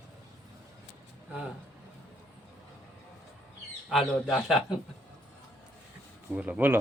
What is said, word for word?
હા હાલો દાદા બોલો બોલો